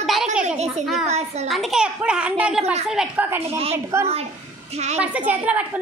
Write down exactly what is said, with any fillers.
Direct అందుకే ఎప్పుడు hand bag లో పర్సులు పెట్టుకోకండి. నేను పెట్టుకోను, పర్సు చేతిలో పట్టుకుని